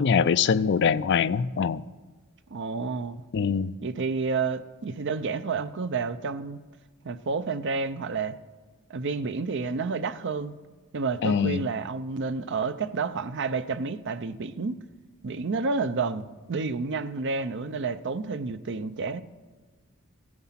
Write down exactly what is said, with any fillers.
nhà vệ sinh đồ đàng hoàng á. Ờ. Ồ, Ừm. vậy thì ờ, vậy thì đơn giản thôi, ông cứ vào trong thành phố Phan Rang hoặc là ven biển thì nó hơi đắt hơn, nhưng mà tôi khuyên Ừm. là ông nên ở cách đó khoảng hai ba trăm mét, tại vì biển biển nó rất là gần, đi cũng nhanh ra nữa nên là tốn thêm nhiều tiền chả.